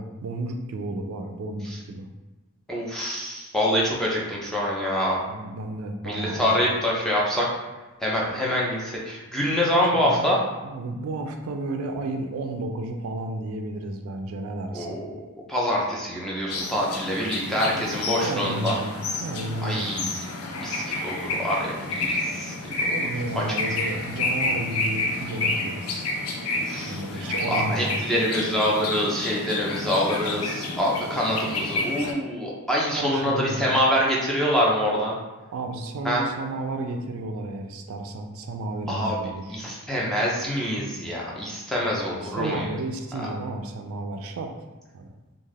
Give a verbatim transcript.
Boncuk gibi olur var. Boncuk gibi. Uf, vallahi çok acıktım şu an ya. Ben de Milleti bayağı arayıp da şey yapsak, hemen hemen gitsek. Gün ne zaman bu hafta? abi bu hafta böyle ayın on dokuzu falan diyebiliriz bence. Ne dersin? Oo, pazartesi günü diyorsun, tatille birlikte herkesin boşluğunda. Yani Ay, mis gibi olur var ya, mis gibi olur. harbiden Acıktım. böyle canavar gibi yemek yeriz. Muhteşem Vah, olur. etlerimizi alırız, şeylerimizi alırız. Abi kanadımızı. Oo, ay sonuna da bir semaver getiriyorlar mı orada? Abi sana Ha? semaver getiriyorlar eğer istersen. Semaverimiz Abi olur. istemez miyiz ya? İstemez olur Semaveri muyuz? isteyeceğim Ha. abi, semaver şart.